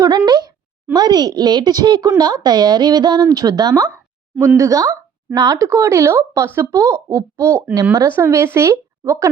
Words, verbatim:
చూడండి. మరి లేటు చేయకుండా తయారీ విధానం చూద్దామా? ముందుగా నాటుకోడిలో పసుపు, ఉప్పు, నిమ్మరసం వేసి ఒక